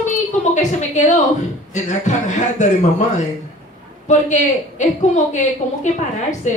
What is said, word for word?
mí como que se me quedó. And I kind of had that in my mind. Porque es como que, como que pararse.